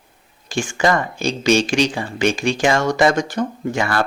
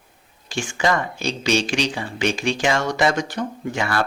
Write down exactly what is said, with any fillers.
किसका? एक बेकरी का। बेकरी क्या होता है बच्चों? जहाँ